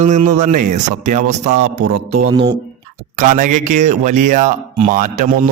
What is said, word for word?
നിന്ന് തന്നെ സത്യാവസ്ഥ പുറത്തു വന്നു. കനകയ്ക്ക് വലിയ മാറ്റമൊന്നും